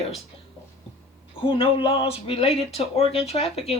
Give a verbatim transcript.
who know laws related to organ trafficking